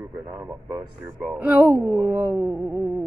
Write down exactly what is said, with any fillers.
And I'm a bust your balls. Oh.